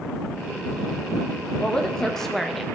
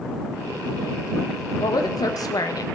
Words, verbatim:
What were the clerks swearing in?